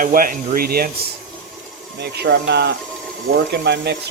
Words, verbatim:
My wet ingredients. Make sure I'm not working my mixer